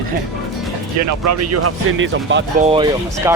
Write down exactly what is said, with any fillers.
You know, probably you have seen this on Bad Boy or Scar.